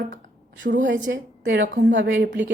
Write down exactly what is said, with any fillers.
শুরু হয়েছে। তো এরকমভাবে রেপ্লিকেট